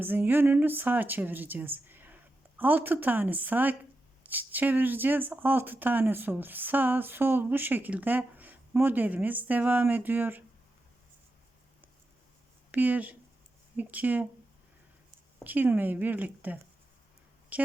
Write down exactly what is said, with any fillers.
yönünü sağa çevireceğiz. altı tane sağ çevireceğiz. altı tane sol. Sağ, sol, bu şekilde modelimiz devam ediyor. bir iki iki ilmeği birlikte